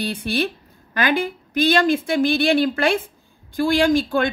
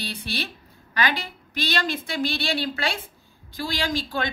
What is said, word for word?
B C, and P M is the median implies Q M equal